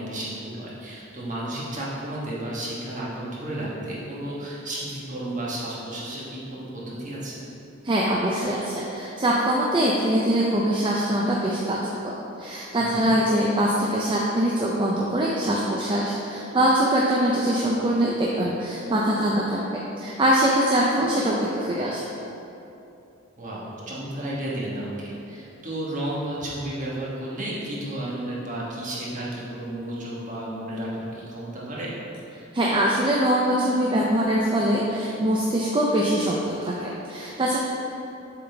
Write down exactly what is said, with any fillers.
বেশি মনে হয়। তো মানসিক চাপ কমাতে বা শেখার আগ্রহ ধরে রাখতে কোনো শিথিলকরণ বা শ্বাস-প্রশ্বাসের কি কোনো পদ্ধতি আছে? হ্যাঁ, অবশ্যই আছে। চাপ কমাতে ধীরে ধীরে গভীর শ্বাস নেওয়াটা বেশ কার্যকর। তাছাড়া এই যে পাঁচ থেকে সাত মিনিট চোখ বন্ধ করে শ্বাস-প্রশ্বাস বা ছোট একটা মেডিটেশন করলে দেখবেন মাথা ঠান্ডা থাকবে। আর শেখার চাপটাও সেটাও কিন্তু ফিরে আসবে। ওয়াও! চমৎকার আইডিয়া দিলেন আমাকে। তো রং বা ছবি ব্যবহার করলে কি ধরনের বা কি শেখার কি কোনো মনোযোগ বা মনে রাখার কি ক্ষমতা বাড়ে? হ্যাঁ, আসলে রং বা ছবি ব্যবহারের ফলে মস্তিষ্ক বেশি সক্রিয় থাকে। তাছাড়া